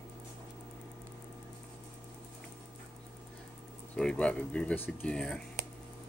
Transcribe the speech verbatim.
So we're about to do this again.